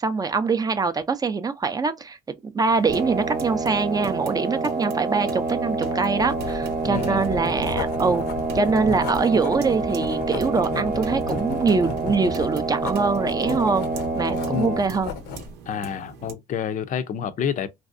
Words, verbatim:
Xong rồi ông đi hai đầu tại có xe thì nó khỏe lắm, thì ba điểm thì nó cách nhau xa nha, mỗi điểm nó cách nhau phải ba mươi tới năm mươi cây đó. Cho nên là ừ, cho nên là ở giữa đi thì kiểu đồ ăn tôi thấy cũng nhiều nhiều sự lựa chọn hơn, rẻ hơn mà cũng Ừm. ok hơn. À, ok, tôi thấy cũng hợp lý tại